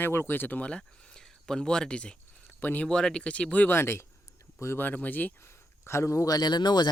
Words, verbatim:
ओळखू यायचं तुम्हाला, पण बोराटीच आहे. पण ही बोराटी कशी भुईबांड आहे. भुईबांड म्हणजे खालून उगालेलं नवं झाड